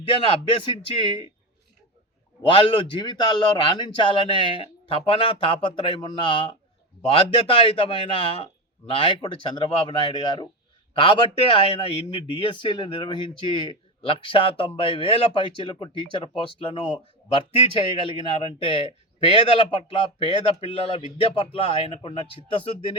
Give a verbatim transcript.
విద్యను అభ్యసించి వాళ్ళు జీవితాల్లో రాణించాలనే తపన తాపత్రయం ఉన్న బాధ్యతాయుతమైన నాయకుడు చంద్రబాబు నాయుడు గారు. కాబట్టే ఆయన ఇన్ని డిఎస్సీలు నిర్వహించి లక్షా తొంభై వేల పైచిలకు టీచర్ పోస్టులను భర్తీ చేయగలిగినారంటే పేదల పట్ల, పేద పిల్లల విద్య పట్ల ఆయనకున్న చిత్తశుద్ధిని